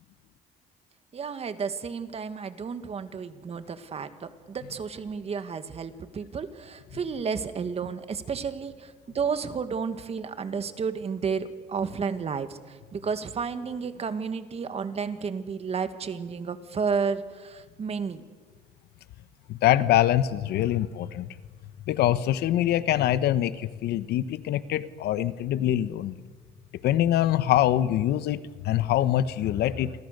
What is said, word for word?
Yeah, at the same time, I don't want to ignore the fact that social media has helped people feel less alone, especially those who don't feel understood in their offline lives. Because finding a community online can be life changing for many. That balance is really important because social media can either make you feel deeply connected or incredibly lonely, depending on how you use it and how much you let it